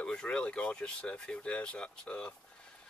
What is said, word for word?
It was really gorgeous a uh, few days that, so